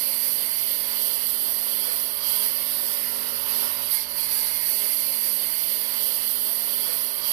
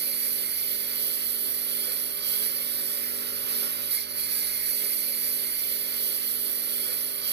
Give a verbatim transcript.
(no speech)